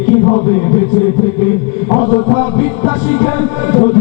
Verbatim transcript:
কিভাবে বেঁচে থেকে অযথা বিদ্যা শিখে